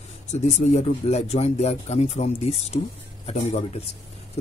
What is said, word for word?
So this way you have to like join, they are coming from these two atomic orbitals.